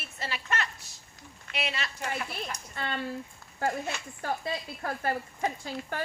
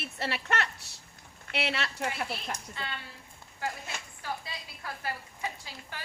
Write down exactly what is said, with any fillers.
and a clutch, and up to a couple of clutches. Um, but we had to stop that because they were pinching foam.